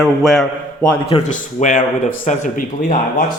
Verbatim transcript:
where one, you can just swear without censor people. You know, I watch